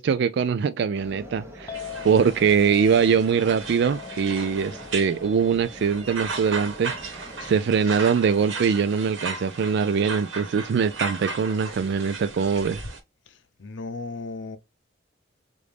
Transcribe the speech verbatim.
Choqué con una camioneta porque iba yo muy rápido y este hubo un accidente más adelante. Se frenaron de golpe y yo no me alcancé a frenar bien, entonces me estampé con una camioneta, ¿cómo ves? No.